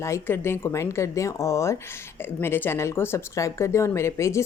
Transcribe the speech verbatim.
like कर दें, comment कर दें और मेरे चैनल को सब्सक्राइब कर दें और मेरे पेजेस